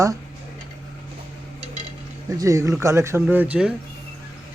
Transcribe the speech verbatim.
এই যে এগুলো কালেকশন রয়েছে।